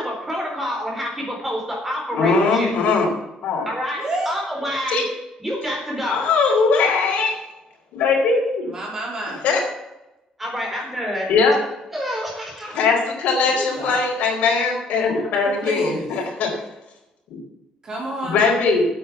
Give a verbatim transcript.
a protocol on how people supposed to operate mm-hmm. you. Mm-hmm. All right? Otherwise, you got to go. Oh, man. Baby. My, my, my. All right, I'm done. Yep. Pass the collection plate. Amen. And amen again. Come on. Baby.